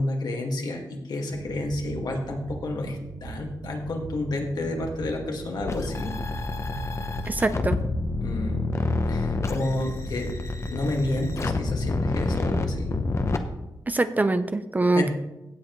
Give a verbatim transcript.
una creencia y que esa creencia igual tampoco no es tan, tan contundente de parte de la persona, algo así. Exacto. Mm, como que no me mientes, quizás sientes que es algo así. Exactamente. Como